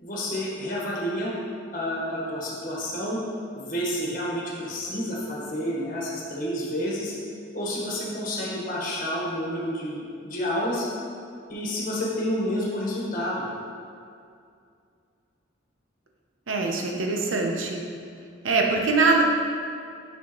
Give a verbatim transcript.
você reavalia a a tua situação, vê se realmente precisa fazer, né, essas três vezes, ou se você consegue baixar o número de de aulas e se você tem o mesmo resultado. É, isso é interessante. É, porque na